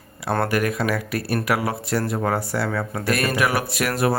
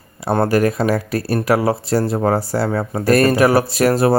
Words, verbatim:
আমাদের এখানে একটি ইন্টারলক চেঞ্জ ওভার আছে, আমি আপনাদের এই ইন্টারলক চেঞ্জ ওভার